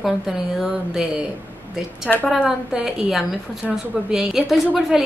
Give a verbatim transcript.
contenido de, de echar para adelante y a mí me funcionó súper bien y estoy súper feliz.